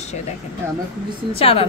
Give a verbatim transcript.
দেখেন আমরা খুব